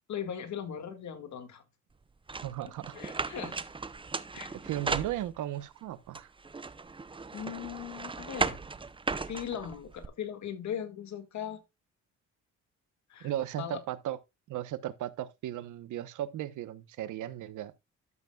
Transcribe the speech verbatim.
Lebih banyak film horor yang aku tonton. Film Indo yang kamu suka apa? Hmm, ya. Film, film Indo yang aku suka. Nggak usah Kalau terpatok, nggak usah terpatok film bioskop deh, film serian juga.